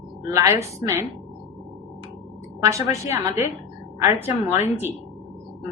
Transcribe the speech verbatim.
লায়োসম্যান, পাশাপাশি আমাদের আরেকটা মরেনজি